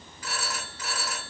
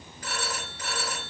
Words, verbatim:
(no speech)